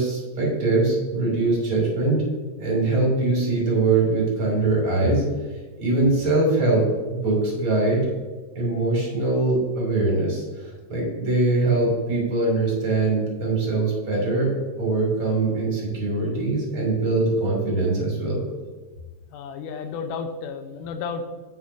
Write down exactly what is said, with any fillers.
perspectives, reduce judgment, and help you see the world with kinder eyes. Even self help books guide emotional awareness. Like they help people understand themselves better, overcome insecurities, and build confidence as well. Uh, yeah, no doubt, um, no doubt.